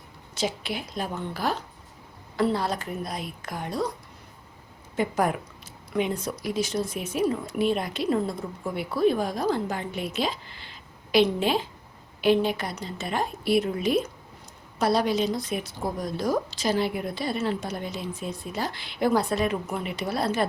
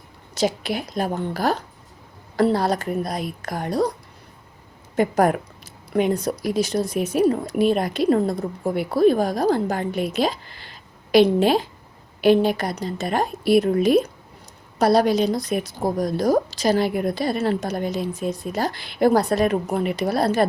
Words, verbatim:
ಚಕ್ಕೆ, ಲವಂಗ, ಒಂದು ನಾಲ್ಕರಿಂದ ಐದು ಕಾಳು, ಪೆಪ್ಪರು, ಮೆಣಸು ಇದಿಷ್ಟೊಂದು ಸೇರಿಸಿ ನೀರು ಹಾಕಿ ನುಣ್ಣಗೆ ರುಬ್ಕೋಬೇಕು. ಇವಾಗ ಒಂದು ಬಾಣಲೆಗೆ ಎಣ್ಣೆ ಎಣ್ಣೆ ಕಾದ ನಂತರ ಈರುಳ್ಳಿ, ಪಲಾವ್ ಎಲೆಯನ್ನು ಸೇರಿಸ್ಕೋಬೋದು, ಚೆನ್ನಾಗಿರುತ್ತೆ. ಆದರೆ ನಾನು ಪಲಾವ್ ಎಲೆಯನ್ನು ಸೇರಿಸಿಲ್ಲ. ಇವಾಗ ಮಸಾಲೆ ರುಬ್ಕೊಂಡಿರ್ತೀವಲ್ಲ ಅಂದರೆ